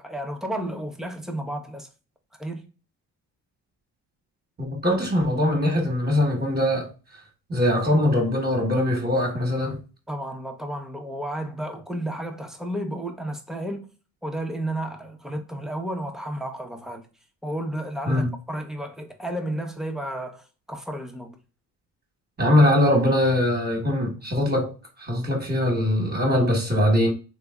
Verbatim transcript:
يعني وطبعا وفي الاخر سيبنا بعض للاسف. تخيل. ما فكرتش في الموضوع من ناحية إن مثلا يكون ده زي عقاب من ربنا وربنا بيفوقك مثلا؟ طبعا لا طبعا، وقاعد بقى وكل حاجه بتحصل لي بقول انا استاهل، وده لان انا غلطت من الاول واتحمل عقاب افعالي، واقول ده لعل ده مم. كفاره، يبقى الم النفس ده يبقى كفاره لذنوبي. يا عم لعل ربنا يكون حاطط لك حاطط لك فيها الأمل بس بعدين.